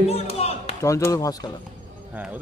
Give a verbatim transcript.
চঞ্চল first খেলা। হ্যাঁ